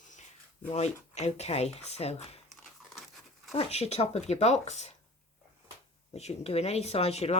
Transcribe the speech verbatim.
Right, okay, so that's your top of your box, which you can do in any size you like.